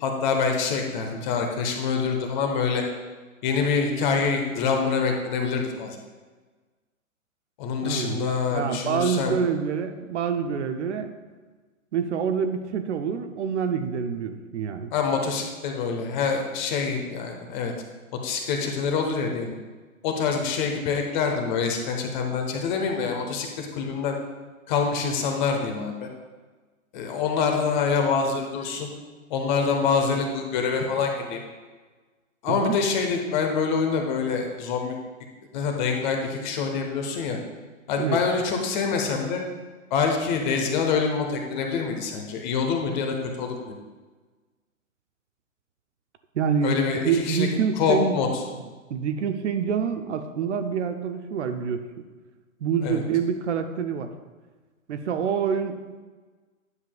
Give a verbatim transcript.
Hatta belki şey eklerdim. Bir tane arkadaşımı öldürdü falan böyle yeni bir hikaye, dram dram eklenebilirdi falan. Onun dışında ya, bazı görevlere, bazı görevlere mesela orada bir çete olur, onlar da giderim diyorsun yani. Ha, motosiklet böyle, he, şey yani evet, motosiklet çeteleri olur ya diye. O tarz bir şey gibi eklerdim böyle eskiden çetemden, çete demeyeyim de yani motosiklet kulübünden kalmış insanlar diyeyim abi. Ee, onlardan hala bazıları dursun, onlardan bazılarının göreve falan gideyim. Ama bir de şeydi, ben böyle oyunda böyle zombi, mesela Dying Light iki kişi oynayabiliyorsun ya. Hani evet. Ben öyle çok sevmesem de belki Days Gone'a da öyle bir mod eklenebilir miydi sence? İyi olur muydu ya da kötü olur muydu? Yani öyle bir iki kişilik co-op mod. Deacon Saint John'un aslında bir arkadaşı var biliyorsun. Boozer evet. diye bir karakteri var. Mesela o oyun